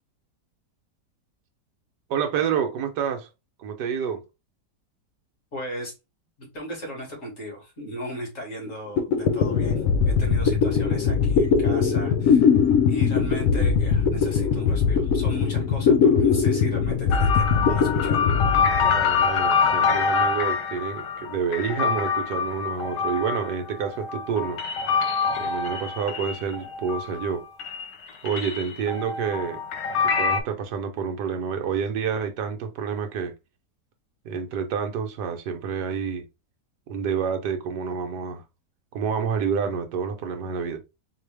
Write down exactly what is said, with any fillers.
Hola Pedro, ¿cómo estás? ¿Cómo te ha ido? Pues tengo que ser honesto contigo, no me está yendo de todo bien. He tenido situaciones aquí en casa y realmente eh, necesito un respiro. Son muchas cosas, pero no sé si realmente tienes tiempo para escucharme. Claro, claro, siempre los amigos tienen que, deberíamos escucharnos unos a otros. Y bueno, en este caso es tu turno. Eh, mañana pasado puede ser, puedo ser yo. Oye, te entiendo que, que puedas estar pasando por un problema. Hoy en día hay tantos problemas que, entre tantos, o sea, siempre hay un debate de cómo nos vamos a, cómo vamos a librarnos de todos los problemas de la vida.